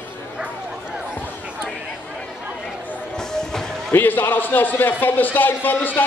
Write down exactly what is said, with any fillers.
Wie is daar al snelste weg? Van der Stijn, Van der Stijn.